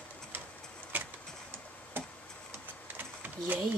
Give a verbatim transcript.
Yay.